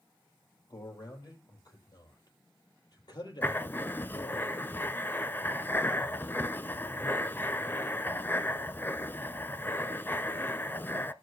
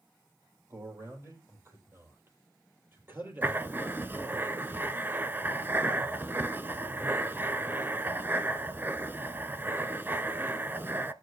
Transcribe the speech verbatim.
Go around it and could not. To cut it out.